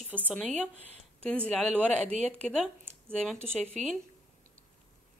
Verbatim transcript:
في الصينيه، تنزل على الورقه ديت كده زي ما انتوا شايفين.